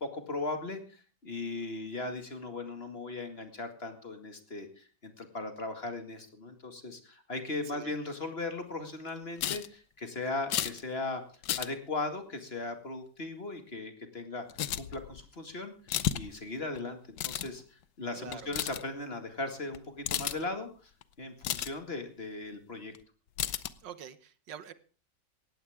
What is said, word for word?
poco probable, y ya dice uno: "Bueno, no me voy a enganchar tanto en este en tra para trabajar en esto", ¿no? Entonces, hay que más bien Sí. resolverlo profesionalmente, que sea que sea adecuado, que sea productivo y que que tenga que cumpla con su función y seguir adelante. Entonces, las Claro. emociones aprenden a dejarse un poquito más de lado en función de del proyecto. Okey, y hable